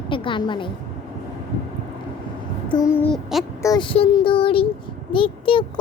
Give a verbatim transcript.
একটা গান বানাই। তুমি এত সুন্দরী দেখতে